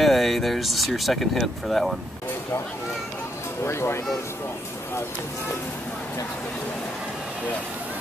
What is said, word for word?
Okay, there's your second hint for that one. Where do you want to go to school? Uh,